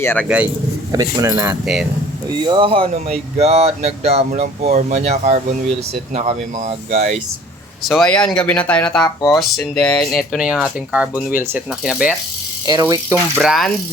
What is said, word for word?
Yaragay, kabit muna natin. Ayan, oh my god, nagdamo lang forma niya, carbon wheel set na kami mga guys. So ayan, gabi na tayo natapos, and then ito na yung ating carbon wheel set na kinabit. Aerowick tong brand.